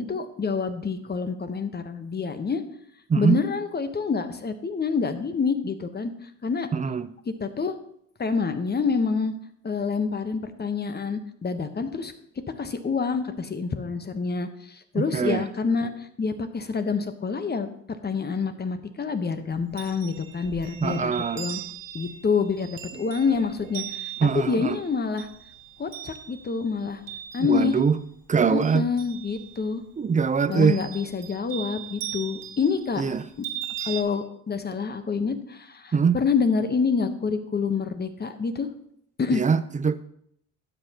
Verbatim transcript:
tuh jawab di kolom komentar dianya, hmm. beneran kok itu nggak settingan, nggak gimmick gitu kan. Karena hmm. kita tuh temanya memang e, lemparin pertanyaan dadakan, terus kita kasih uang, kata si influencernya. Terus okay. ya karena dia pakai seragam sekolah, ya pertanyaan matematika lah biar gampang gitu kan, biar dia dapat uang gitu, biar dapat uangnya maksudnya. Tapi uh-uh. dianya malah kocak gitu, malah aneh. Waduh, gawat. Hmm, gitu. Gawat eh. nggak bisa jawab gitu. Ini Kak, yeah. kalau nggak salah aku ingat hmm? pernah dengar ini nggak, kurikulum merdeka gitu? Iya, itu